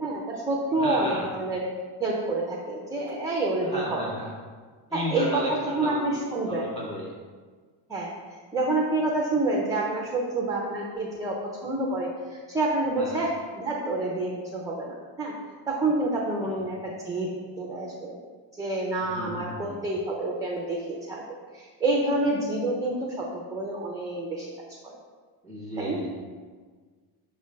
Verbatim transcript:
হ্যাঁ? তার শত্রুও অনেক হ্যাঁ। ধরনের হেল্প করে থাকে যে, "এই ওর এগুলো হ্যাঁ, হ্যাঁ, হবে না।" হ্যাঁ। হ্যাঁ, এই কথা যখন ইন্টারনালাইজেশনটা আপনি শুনবেন ভালোভাবে হ্যাঁ, যখন আপনি এই কথা শুনবেন যে আপনার শত্রু বা আপনাকে যে অপছন্দ করে, সে আপনাকে বলছে, হ্যাঁ। "এহ ধ্যাত ওরে দিয়ে কিছু হবে না।" হ্যাঁ? তখন কিন্তু আপনার মনের হুম। মধ্যে একটা জেদ চলে আসবে। যে, "না হুম, আমার হুম, হুম। করতেই হবে। ওকে আমি দেখেই ছাড়বো।" এই ধরনের জিদও কিন্তু স্বপ্ন পূরণে অনেক বেশি কাজ করে। জি, তাই না? জি।